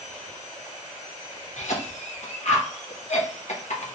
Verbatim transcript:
(no speech)